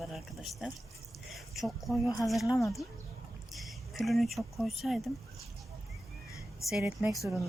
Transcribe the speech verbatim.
Arkadaşlar çok koyu hazırlamadım. Külünü çok koysaydım seyretmek zorunda